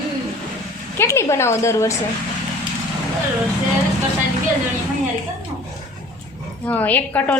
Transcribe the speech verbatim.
કેટલી બનાવો દર વર્ષે? દર વર્ષે કટાની બે જણી મહિયારી કરનો. હા, એક કટોલ